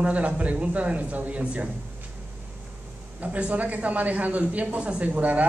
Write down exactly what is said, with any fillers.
Una de las preguntas de nuestra audiencia. La persona que está manejando el tiempo se asegurará